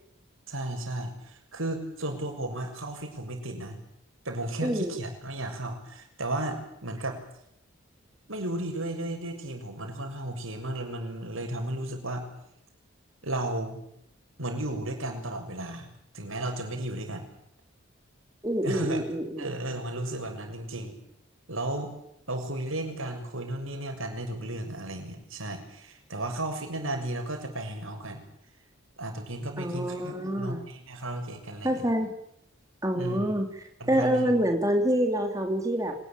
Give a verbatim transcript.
ใช่ใช่คือส่วนตัวผมอะเข้าออฟฟิศผมไม่ติดนะแต่ผมแค่อืมขี้เกียจไม่อยากเข้าแต่ว่าเหมือนกับไม่รู้ดิด้วยด้วยด้วยทีมผมมันค่อนข้างโอเคมากเลยมันเลยทำให้รู้สึกว่าเราเหมือนอยู่ด้วยกันตลอดเวลาถึงแม้เราจะไม่ได้อยู่ด้วยกัน อืมอืมอืมอืมอืมเออเออมันรู้สึกแบบนั้นจริงๆแล้วเราคุยเล่นกันคุยโน่นนี่เนี่ยกันได้ทุกเรื่องอะไรเงี้ยใช่แต่ว่าเข้าออฟฟิศนานๆทีเราก็จะไปแฮงเอาท์กันอ่าตกเย็นก็ไปอ๋กินข้าวอร้องเพลงไปคาราโอเกะกันอะไรเข้าใจเงี้ยอ๋ออืมค่อนเออเออข้างดี มันเหมือนตอนที่เราทำที่แบบ